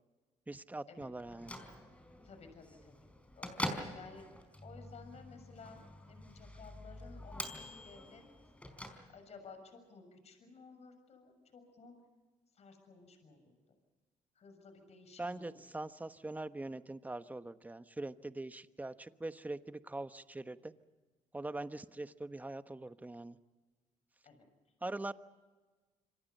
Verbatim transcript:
Riske atmıyorlar evet. yani. Tabii tabii tabii. Yani o yüzden de mesela çakalların olduğu devlet acaba çok mu güçlü mü olurdu, çok mu sarsılmış mı olurdu? Hızlı bir değişim mi Bence olurdu? sansasyonel bir yönetim tarzı olurdu yani. Sürekli değişikliğe açık ve sürekli bir kaos içerirdi. O da bence stresli bir hayat olurdu yani. Evet. Arılar